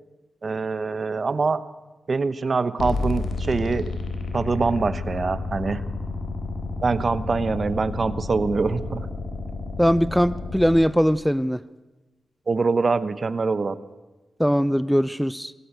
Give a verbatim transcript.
Ee, ama benim için abi kampın şeyi tadı bambaşka ya. Hani ben kamptan yanayım. Ben kampı savunuyorum. Tamam, bir kamp planı yapalım seninle. Olur olur abi, mükemmel olur abi. Tamamdır, görüşürüz.